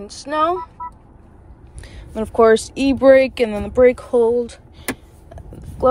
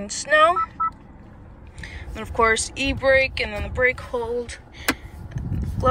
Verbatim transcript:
snow. And of course, e-brake and then the brake hold.